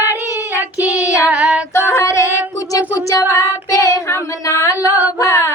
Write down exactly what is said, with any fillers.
अखिया तोहरे कुछ कुचवा पे हम ना लोभा।